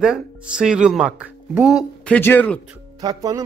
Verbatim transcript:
sıyrılmak. Bu tecerrüt, takvanın